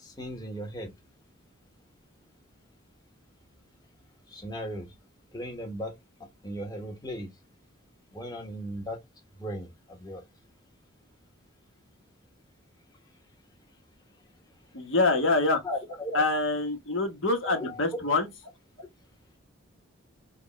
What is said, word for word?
Scenes in your head, scenarios, playing them back in your head, replays going on in that brain of yours. Yeah, yeah, yeah. And you know, those are the best ones.